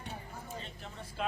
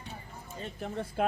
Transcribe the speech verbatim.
camera